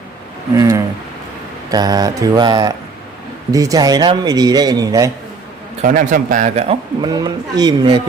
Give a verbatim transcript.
อืมก็ถือว่าดีใจนะไม่ดีได้อันนี้ได้เขานำซ้ำปลาก็เอ้ามันมันอิ่มเลย